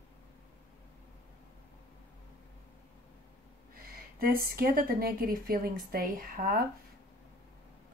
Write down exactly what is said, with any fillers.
They're scared that the negative feelings they have